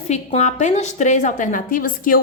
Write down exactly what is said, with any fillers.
fico com apenas três alternativas que eu